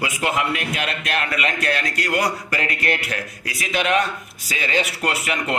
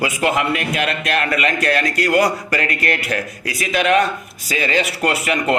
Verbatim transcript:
उसको हमने क्या रखा है, अंडरलाइन किया, यानी कि वो प्रेडिकेट है। इसी तरह से रेस्ट क्वेश्चन को